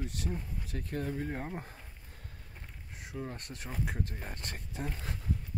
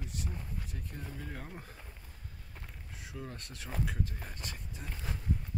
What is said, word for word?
için çekilebiliyor ama şurası çok kötü gerçekten.